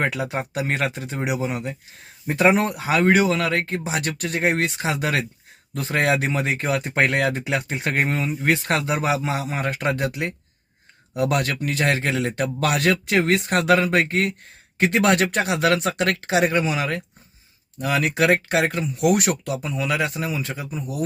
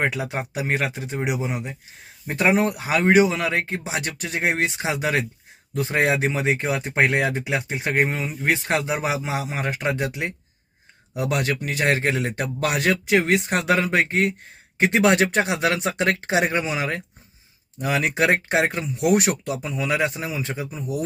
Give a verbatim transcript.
भेटला तर आत्ता मी रात्रीचा व्हिडिओ बनवतोय. मित्रांनो, हा व्हिडिओ होणार आहे की भाजपचे जे काही वीस खासदार आहेत दुसऱ्या यादीमध्ये किंवा ते पहिल्या यादीतले असतील सगळे मिळून वीस खासदार महाराष्ट्र राज्यातले भाजपनी जाहीर केलेले आहेत. त्या भाजपचे वीस खासदारांपैकी किती भाजपच्या खासदारांचा करेक्ट कार्यक्रम होणार आहे आणि करेक्ट कार्यक्रम होऊ शकतो, आपण होणार आहे असं नाही म्हणू शकत, पण होऊ